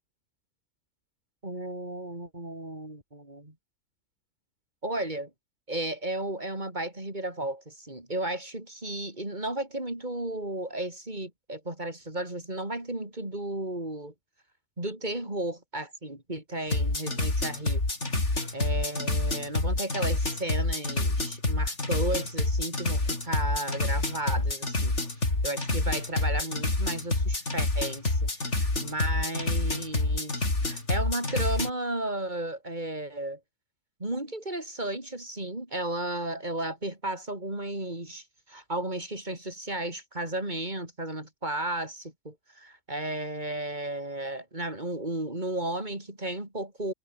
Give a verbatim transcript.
Hum. Olha, é, é, o- é uma baita reviravolta, assim. Eu acho que não vai ter muito esse é, Por Trás dos Olhos, você não vai ter muito do, do terror, assim, que tem Residência Rio. É, não vão ter aquelas cenas marcantes, assim, que vão ficar gravadas, assim. Eu acho que vai trabalhar muito mais o suspense. Mas é uma trama. é, muito interessante, assim. Ela, ela perpassa algumas, algumas questões sociais, tipo casamento, casamento clássico. É, na, um, um, num homem que tem um pouco.